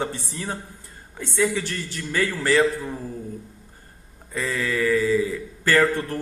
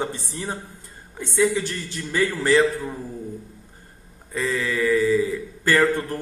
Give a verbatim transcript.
da piscina, aí cerca de, de meio metro é, perto do